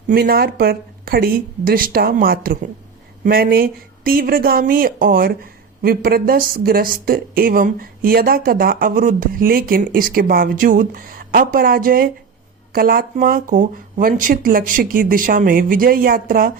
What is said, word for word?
मीनार पर खड़ी दृष्टा मात्र हूँ। मैंने तीव्रगामी और विप्रदसग्रस्त एवं यदा कदा अवरुद्ध लेकिन इसके बावजूद अपराजय कलात्मा को वंचित लक्ष्य की दिशा में विजय यात्रा